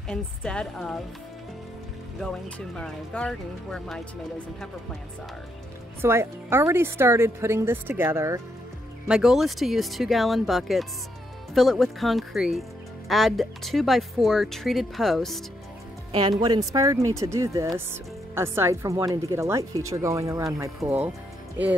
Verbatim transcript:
instead of going to my garden where my tomatoes and pepper plants are. So I already started putting this together. My goal is to use two gallon buckets, fill it with concrete, add two by four treated post. And what inspired me to do this, aside from wanting to get a light feature going around my pool, is